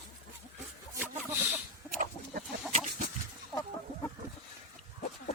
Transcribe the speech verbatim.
(no speech)